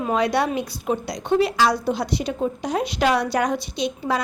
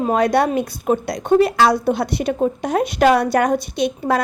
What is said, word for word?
ময়দা মিক্সড করতে হয়, খুবই আলতো হাতে সেটা করতে হয়। সেটা যারা হচ্ছে কেক বানাতে